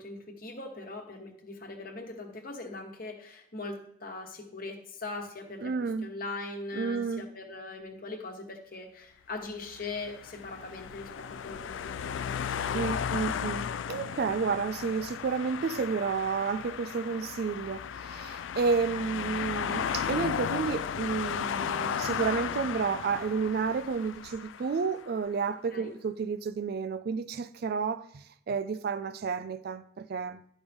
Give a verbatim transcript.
intuitivo, però permette di fare veramente tante cose ed anche molta sicurezza, sia per gli acquisti Mh. online, sia Mh. per eventuali cose, perché agisce separatamente rispetto a quello che è l'internet. Mh, mh, mh. Okay, guarda, sì, sicuramente seguirò anche questo consiglio. Ehm, e niente, quindi, mhmm, sicuramente andrò a eliminare, come mi dicevi tu, uhm, le app che u Okay. che utilizzo di meno, quindi cercherò, ehm, di fare una cernita, perché